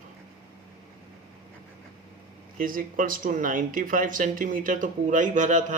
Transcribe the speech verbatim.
Is equals to ninety five centimetre, तो पूरा ही भरा था।